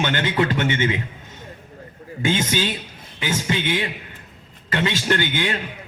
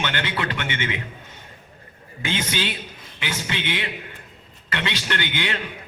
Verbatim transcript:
ಮನವಿ ಕೊಟ್ಟು ಬಂದಿದ್ದೀವಿ. ಡಿ ಸಿ, ಎಸ್ ಪಿಗೆ, ಕಮಿಷನರಿಗೆ